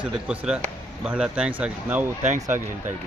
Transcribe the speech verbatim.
ಅದಕ್ಕೋಸ್ಕರ ಬಹಳ ಥ್ಯಾಂಕ್ಸ್ ಆಗಿ ನಾವು ಥ್ಯಾಂಕ್ಸ್ ಆಗಿ ಹೇಳ್ತಾ ಇದ್ದೀವಿ.